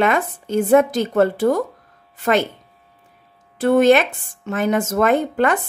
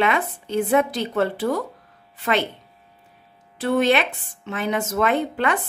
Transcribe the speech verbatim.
plus z equal to five. two x minus y plus